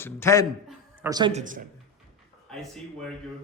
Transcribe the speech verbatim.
ten, or sentence ten. I see where you're